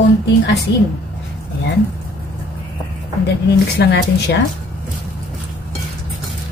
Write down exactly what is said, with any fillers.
konting asin. Ayan. And then, inimix lang natin siya.